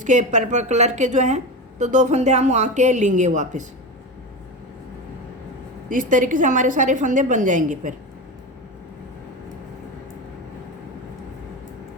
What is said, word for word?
इसके purple colour के जो हैं तो दो फंदे हम वहाँ के लेंगे वापस। इस तरीके से हमारे सारे फंदे बन जाएंगे फिर।